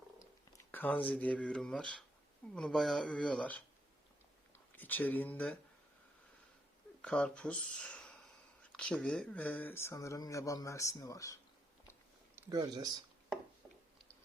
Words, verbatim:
Kanzi diye bir ürün var. Bunu bayağı övüyorlar. İçeriğinde karpuz, kivi ve sanırım yaban mersini var. Göreceğiz.